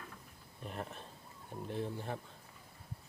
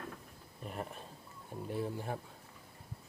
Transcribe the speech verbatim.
นี่ฮะเหมือนเดิมนะครับ